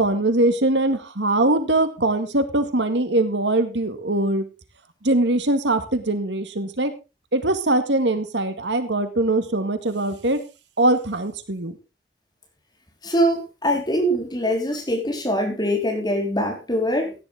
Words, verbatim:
conversation and how the concept of money evolved over generations after generations. Like, it was such an insight. I got to know so much about it, all thanks to you. So I think let's just take a short break and get back to it.